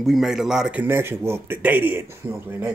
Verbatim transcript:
We made a lot of connections. Well, they did. You know what I'm saying? They,